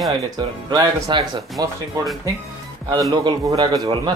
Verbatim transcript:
अहिले त रायोको साग छ मोस्ट इम्पोर्टेन्ट थिङ आज लोकल कुखुराको झोलमा